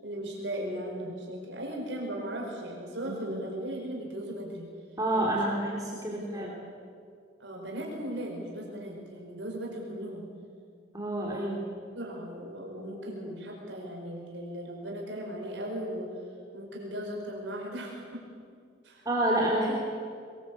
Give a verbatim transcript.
اللي مش لاقي عنده مشاكل ايا كان بقى معرفش يعني، بس هو في الغالبيه هنا بيتجوزوا بدري. اه انا بحس كده فعلا. اه بنات وولاد مش بس بنات، يعني بيتجوزوا بدري كلهم اه ايوه. بسرعة. وممكن حتى يعني اللي ربنا كرم عليه قوي وممكن يتجوز اكتر من واحدة. اه لا انا